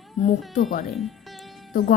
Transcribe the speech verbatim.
মুক্ত করেন। তো